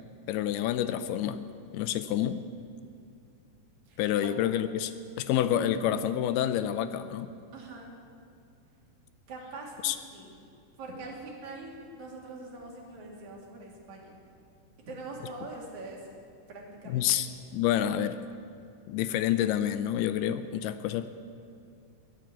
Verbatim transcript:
pero lo llaman de otra forma. No sé cómo, pero yo creo que lo que es, es como el, co- el corazón como tal de la vaca, ¿no? Ajá. Capaz Pues, sí, porque al final nosotros estamos influenciados por España y tenemos todo de ustedes, prácticamente. pues, bueno, a ver, diferente también, ¿no? Yo creo, muchas cosas.